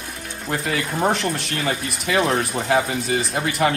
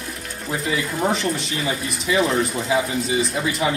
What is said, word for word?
With a commercial machine like these Taylors, what happens is every time